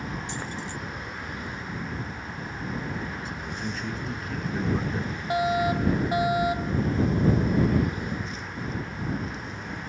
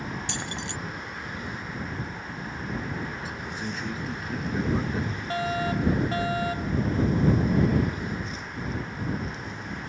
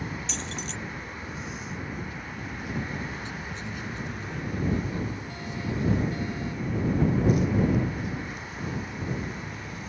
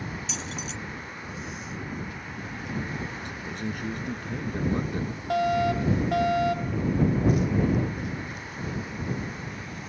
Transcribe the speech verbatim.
I think she was detained in London.